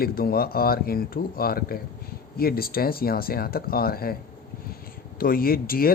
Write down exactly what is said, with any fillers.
लिख दूंगा are into are cap. ये डिस्टेंस यहाँ से यहाँ तक आर है। तो ये डी एल